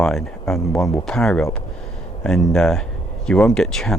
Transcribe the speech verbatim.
and one will power up, and uh, you won't get chance